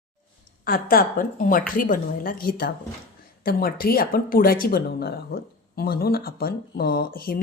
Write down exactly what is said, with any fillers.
आता आपण मठरी बनवायला घेत आहोत. तर मठरी आपण पुडाची बनवणार आहोत, म्हणून आपण हे